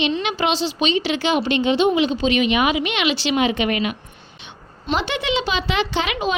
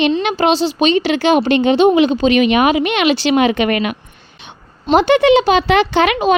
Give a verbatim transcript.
என்ன ப்ராசஸ் போயிட்டுருக்கு அப்படிங்கிறது உங்களுக்கு புரியும். யாருமே அலட்சியமாக இருக்க வேணாம். மொத்தத்தில் பார்த்தா கரண்ட்